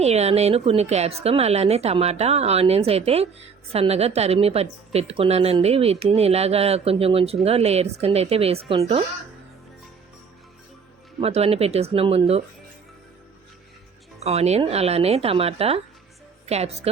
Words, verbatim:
నేను కొన్ని క్యాప్సికమ్ అలానే టమాటా ఆనియన్స్ అయితే సన్నగా తరిమి పెట్టుకున్నానండి. వీటిని ఇలాగా కొంచెం కొంచెంగా లేయర్స్ కింద అయితే వేసుకుంటూ మొత్తం అన్నీ పెట్టేసుకున్నాం. ముందు ఆనియన్ అలానే టమాటా క్యాప్సికమ్